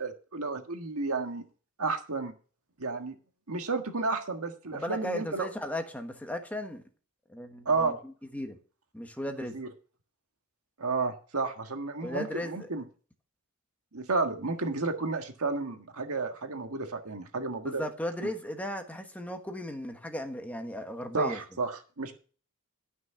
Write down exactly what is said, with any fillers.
لو هتقول لي يعني احسن، يعني مش شرط تكون احسن، بس خد الافلام بالك اللي انت ما انت لو سالتش على الاكشن، بس الاكشن آه، اه جزيره مش ولاد رزق. كتير. اه صح، عشان م- ولاد ممكن رزق ممكن فعلا ممكن الجزيره تكون ناقشت فعلا حاجه حاجه موجوده فع يعني حاجه موجوده بالظبط. ولاد في رزق ده تحس ان هو كوبي من من حاجه أمر... يعني غربيه صح شويه. صح مش